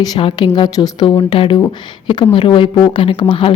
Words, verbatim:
షాకింగ్గా చూస్తూ ఉంటాడు. ఇక మరోవైపు కనక మహాలక్ష్మి